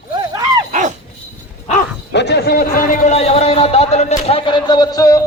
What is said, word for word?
వచ్చే సంవత్సరానికి కూడా ఎవరైనా దాతలుంటే సహకరించవచ్చు.